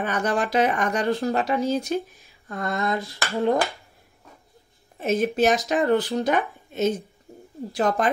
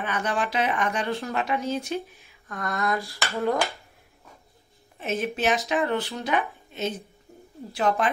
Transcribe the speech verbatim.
আদা বাটা আদা রসুন বাটা নিয়েছি আর হলো এই যে পেঁয়াজটা রসুনটা এই চপার